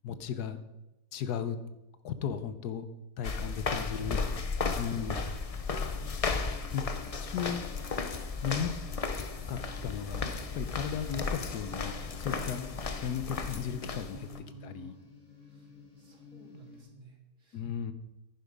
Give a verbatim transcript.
持ちが違うことは本当体感で感じるね。うん日中眠かったのがやっぱり体を動かすようなそういった眠気を感じる機会も減ってきたり。そうなんですね。うん